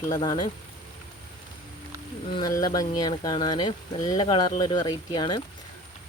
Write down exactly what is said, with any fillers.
ഉള്ളതാണ്. നല്ല ഭംഗിയാണ് കാണാൻ, നല്ല കളറുള്ളൊരു വെറൈറ്റിയാണ്.